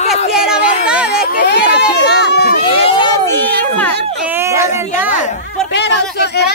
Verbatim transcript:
que si era verdad, es que si era verdad. Era verdad. Pero